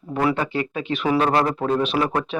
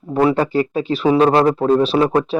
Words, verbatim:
বোনটা কেকটা কি সুন্দরভাবে পরিবেশনা করছে।